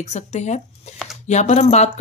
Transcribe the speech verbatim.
देख सकते हैं। यहाँ पर हम बात